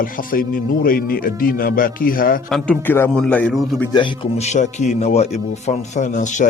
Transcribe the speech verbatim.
alxasayni nuurayni diina baaqiha antum kiraamun la yaluudu bi jaahikum shaaki nawaibu fansana